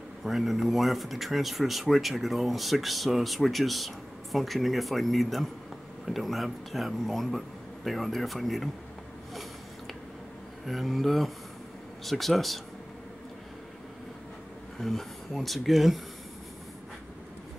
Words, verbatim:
Ran a new wire for the transfer switch. I got all six uh, switches functioning if I need them. I don't have to have them on, but they are there if I need them. And uh, success. And once again,